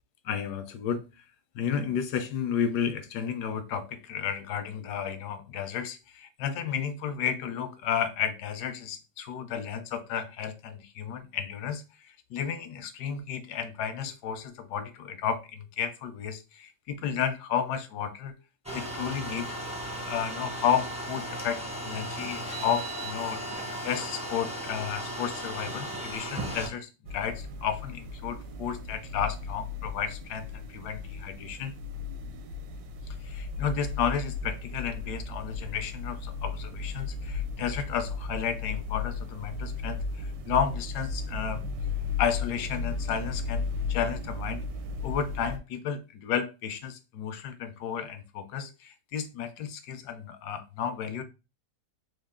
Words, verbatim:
I am also good. You know, in this session, we will extending our topic regarding the you know deserts. Another meaningful way to look uh, at deserts is through the lens of the health and human endurance. Living in extreme heat and dryness forces the body to adapt in careful ways. People learn how much water they truly need, uh, you know how food affects energy, how you know rest support uh, supports survival. Traditional desert diets often include foods that last long, provide strength, and prevent dehydration. You know, this knowledge is practical and based on the generation of observations. Desert also highlight the importance of the mental strength. Long distance uh, isolation and silence can challenge the mind. Over time, people develop patience, emotional control, and focus. These mental skills are uh, now valued